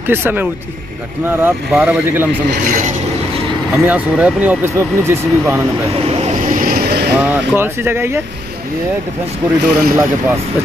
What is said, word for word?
किस समय हुई थी घटना? रात बारह बजे के लमसम हुई है। हम यहाँ सो रहे हैं अपनी ऑफिस पे अपनी जेसीबी बहाने पे। कौन सी जगह है ये? ये है डिफेंस कॉरिडोर अंडला के पास।